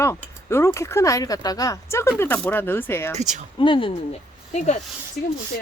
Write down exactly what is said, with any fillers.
요렇게 큰 아이를 갖다가 작은 데다 몰아 넣으세요. 그쵸. 네네네. 그러니까 지금 보세요.